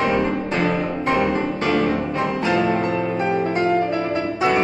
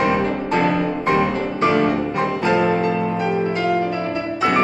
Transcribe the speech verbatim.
(no speech)